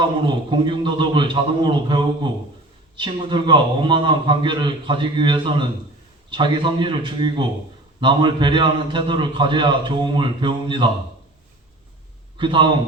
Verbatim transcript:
으로 공중도덕을 자동으로 배우고 친구들과 원만한 관계를 가지기 위해서는 자기 성질을 죽이고 남을 배려하는 태도를 가져야 좋음을 배웁니다. 그 다음